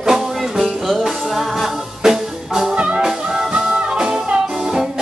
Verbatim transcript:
calling me a slob.